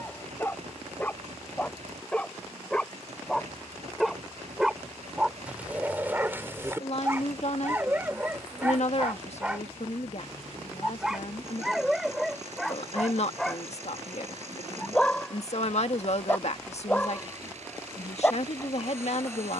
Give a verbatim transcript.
The line moved on after, and another officer was put in the gap, the last man in the gap. I am not going to stop here, and so I might as well go back as soon as I can. And he shouted to the head man of the line.